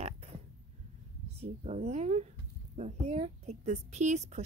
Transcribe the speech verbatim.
back. So you go there, go here, take this piece, push